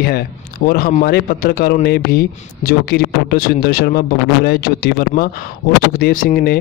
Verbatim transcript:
है। और हमारे पत्रकारों ने भी, जो कि रिपोर्टर सुरेंद्र शर्मा, बबलू राय, ज्योति वर्मा और सुखदेव सिंह ने